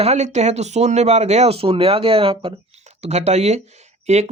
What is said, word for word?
यहाँ लिखते हैं तो शून्य बार गया और शून्य आ गया यहाँ पर, तो घटाइए एक